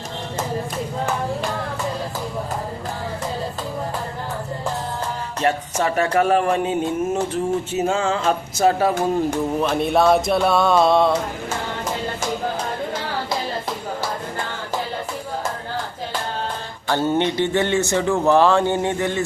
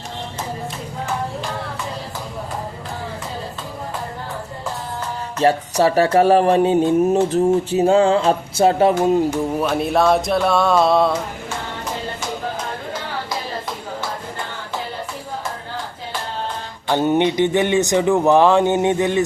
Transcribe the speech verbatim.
ఎచ్చట కలవని నిన్ను చూచిన అచ్చట ఉందు అనిలాచల. అన్నిటి తెలిసెడు వాణిని తెలిసి